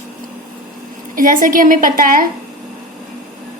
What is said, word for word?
जैसा कि हमें पता है